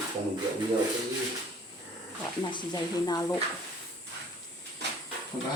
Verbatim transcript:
Không dễ nhiều cái. Gọi là dày thì nào lộ.